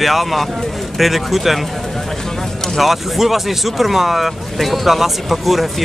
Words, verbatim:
Ja, maar redelijk goed. En, ja, het gevoel was niet super, maar ik denk op dat lastig parcours heeft hij